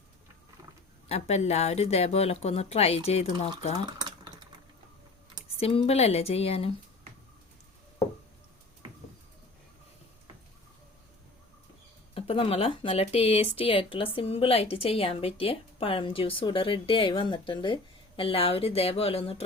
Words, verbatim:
അപ്പം എല്ലാവരും ഇതേപോലൊക്കെ ഒന്ന് ട്രൈ ചെയ്ത് നോക്കാം. സിമ്പിളല്ലേ ചെയ്യാനും. അപ്പോൾ നമ്മൾ നല്ല ടേസ്റ്റി ആയിട്ടുള്ള സിമ്പിളായിട്ട് ചെയ്യാൻ പറ്റിയ പഴം ജ്യൂസ് ഇവിടെ റെഡിയായി വന്നിട്ടുണ്ട്. എല്ലാവരും ഇതേപോലെ ഒന്ന്